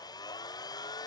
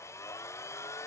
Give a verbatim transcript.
(no speech)